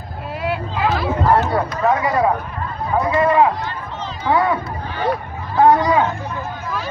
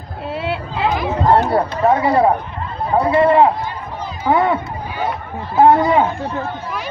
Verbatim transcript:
जरा